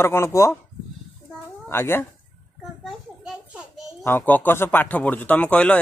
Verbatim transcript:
कौन कह आज्ञा हाँ ककस पाठ पढ़ु तुम कहल